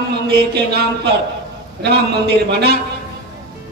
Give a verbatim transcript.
मंदिर के नाम पर राम मंदिर बना।